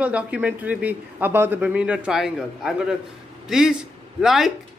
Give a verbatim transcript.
documentary be about the Bermuda Triangle. I'm gonna please like,